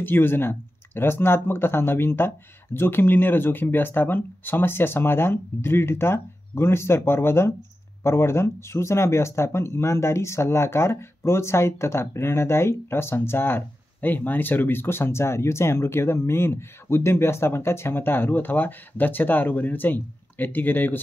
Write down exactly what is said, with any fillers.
योजना, रचनात्मक तथा नवीनता, जोखिम लिने र जोखिम व्यवस्थापन, समस्या समाधान, दृढता, गुणस्तर प्रवर्धन प्रवर्धन, सूचना व्यवस्थापन, इमानदारी, सल्लाहकार, प्रोत्साहित तथा प्रेरणादायी र सञ्चार है मानिसहरू बीचको सञ्चार। यो चाहिँ हाम्रो के हो त मेन उद्यम व्यवस्थापनका क्षमताहरू अथवा दक्षताहरू भनेर चाहिँ यतिकै रहेको छ।